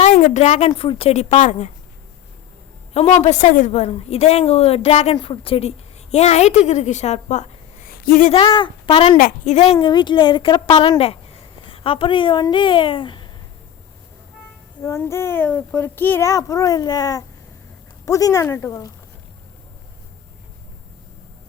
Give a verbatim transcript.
எங்கள் dragon fruit செடி பாருங்கள், ரொம்ப பெருசாக இருக்குது பாருங்கள். இதே எங்கள் ட்ராகன் ஃப்ரூட் செடி ஏன் ஹைட்டுக்கு இருக்குது ஷார்ப்பாக. இதுதான் பரண்டை, இதே எங்கள் வீட்டில் இருக்கிற பரண்டை. அப்புறம் இது வந்து இது வந்து இப்போ ஒரு கீரை. அப்புறம் இதில் புதினா நட்டுக்கணும்.